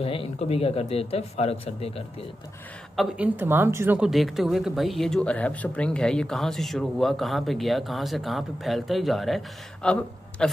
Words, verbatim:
है इनको भी क्या कर दिया जाता है, फारग सर्दी कर दिया जाता है। अब इन तमाम चीज़ों को देखते हुए कि भाई ये जो अरब स्प्रिंग है ये कहाँ से शुरू हुआ, कहाँ पे गया, कहाँ से कहाँ पे फैलता ही जा रहा है। अब